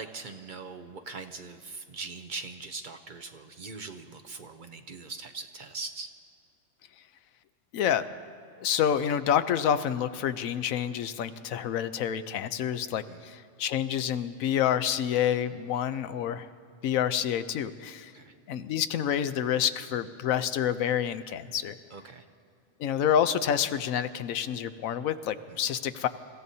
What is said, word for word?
like to know what kinds of gene changes doctors will usually look for when they do those types of tests. Yeah. So, you know, doctors often look for gene changes linked to hereditary cancers, like Hmm. changes in B R C A one or B R C A two. Okay. And these can raise the risk for breast or ovarian cancer. Okay. You know, there are also tests for genetic conditions you're born with, like cystic